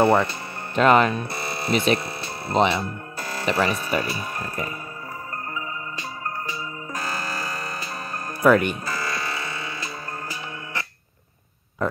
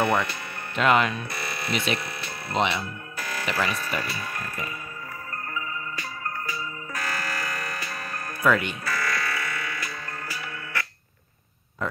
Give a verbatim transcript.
Work. Turn on music volume. Set brightness to thirty. Okay. thirty.